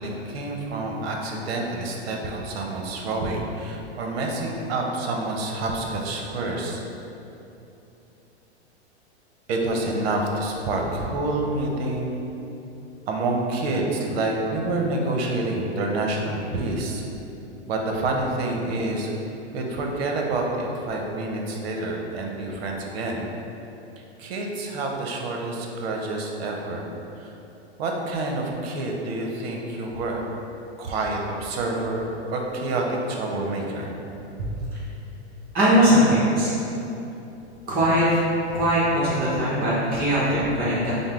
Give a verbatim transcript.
It came from accidentally stepping on someone's drawing or messing up someone's hopscotch course. It was enough to spark a whole meeting among kids like we were negotiating international peace. But the funny thing is, we'd forget about it five minutes later and be friends again. Kids have the shortest grudges ever. What kind of kid do you think you were? Quiet observer or chaotic troublemaker? I was a mix. Quiet, quiet most of the time, but chaotic when it got